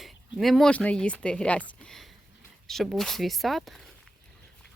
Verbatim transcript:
Не можна їсти грязь. Щоб був свій сад.